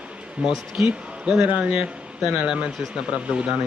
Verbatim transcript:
mostki. Generalnie ten element jest naprawdę udany.